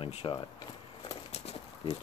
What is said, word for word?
shot.